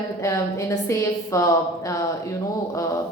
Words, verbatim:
uh, in a safe, uh, uh, you know, uh,